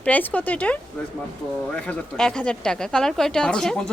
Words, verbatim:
Price কত এটার? Price মাত্র এক হাজার টাকা। এক হাজার টাকা। কালার কয়টা আছে?